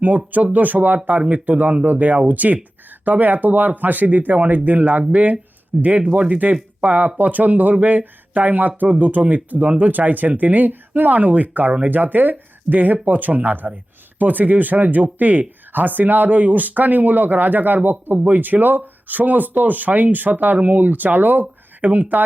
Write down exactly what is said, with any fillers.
মোট চোদ্দোশো বার তার মৃত্যুদণ্ড দেওয়া উচিত। তবে এতবার ফাঁসি দিতে অনেক দিন লাগবে, ডেড বডিতে পচন ধরবে, তাই মাত্র দুটো মৃত্যুদণ্ড চাইছেন তিনি মানবিক কারণে, যাতে দেহে পচন না ধরে। প্রসিকিউশনের যুক্তি, হাসিনার ওই উস্কানিমূলক রাজাকার বক্তব্যই ছিল সমস্ত সহিংসতার মূল চালক এবং তাই